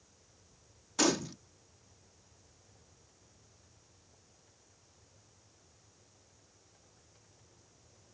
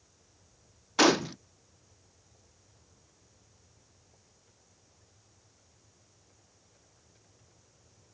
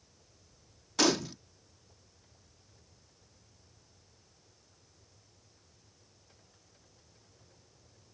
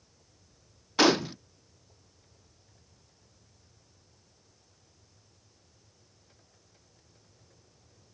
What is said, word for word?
(no speech)